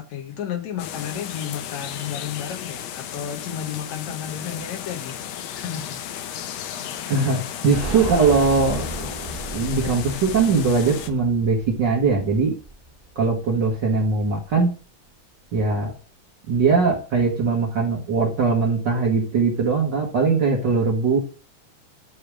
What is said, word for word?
kayak gitu nanti makanannya dimakan bareng-bareng ya atau cuma dimakan sama nenek aja gitu? Nah, justru kalau di kampus tuh kan belajar cuma basicnya aja ya, jadi kalaupun dosen yang mau makan ya dia kayak cuma makan wortel mentah gitu gitu doang, nggak, paling kayak telur rebus